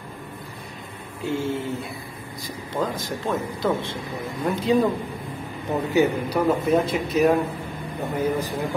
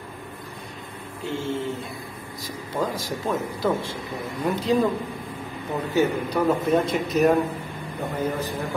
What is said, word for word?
Y sí, poder se puede, todo se puede. No entiendo por qué, porque todos los pH quedan los medidores en el